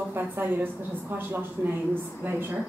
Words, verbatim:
But I'll tell you, just got his quite a lot of names later.